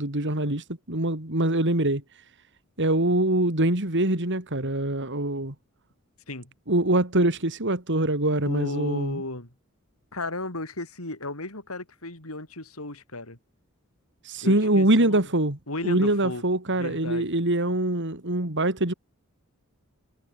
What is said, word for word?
do, do jornalista, uma, mas eu lembrei. É o Duende Verde, né, cara? O, Sim. O, o ator, eu esqueci o ator agora, o... mas o... Caramba, eu esqueci. É o mesmo cara que fez Beyond Two Souls, cara. Sim, o William Dafoe. O William, William Dafoe, Dafoe, cara, ele, ele é um, um baita de...